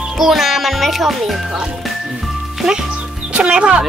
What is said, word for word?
ปูนามันไม่ชอบหนีบก่อนใช่ไหมใช่ไหมพ่อ